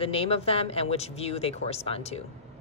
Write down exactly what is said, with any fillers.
the name of them and which view they correspond to.